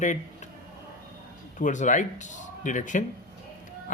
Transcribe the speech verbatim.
rotate towards the right direction.